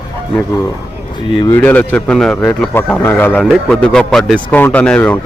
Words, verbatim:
మీకు ఈ వీడియోలో చెప్పిన రేట్ల ప్రకారమే కాదండి, కొద్ది గొప్ప డిస్కౌంట్ అనేవి ఉంటాయి.